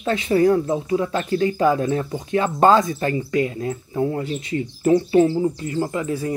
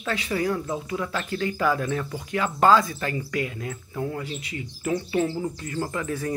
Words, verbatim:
Tá estranhando, da altura tá aqui deitada, né? Porque a base tá em pé, né? Então a gente deu um tombo no prisma para desenhar.